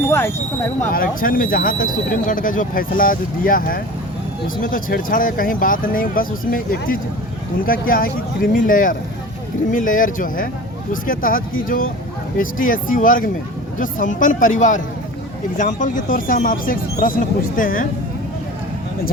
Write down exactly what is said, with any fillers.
हुआ है, चीज तो मैं भी मानता हूं। आरक्षण में जहां तक सुप्रीम कोर्ट का जो फैसला जो दिया है उसमें तो छेड़छाड़ का कहीं बात नहीं, बस उसमें एक चीज़ उनका क्या है कि क्रीमी लेयर क्रीमी लेयर जो है उसके तहत की जो एस टी एस सी वर्ग में जो संपन्न परिवार है, एग्जाम्पल के तौर से हम आपसे एक प्रश्न पूछते हैं